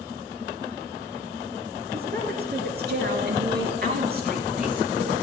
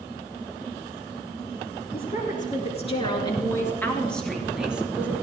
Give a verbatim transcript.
This current exhibits down in Roy's Adams Street place.